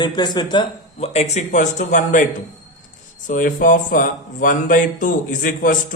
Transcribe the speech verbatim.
replace with uh, x equals to one by two. So f of uh, one by two is equals to